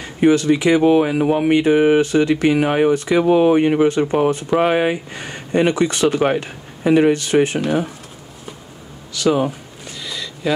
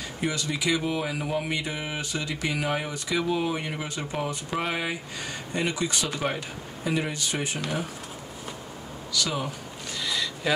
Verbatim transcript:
U S B cable and one meter thirty pin I O S cable, universal power supply, and a quick start guide and the registration. Yeah. So, yeah.